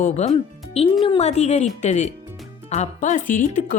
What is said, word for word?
கோபம் இன்னும் அதிகரித்தது. அப்பா சிரித்து